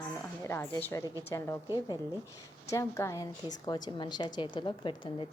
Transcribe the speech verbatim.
అని రాజేశ్వరి కిచెన్లోకి వెళ్ళి జామకాయని తీసుకొచ్చి మనిషి చేతిలో పెడుతుంది.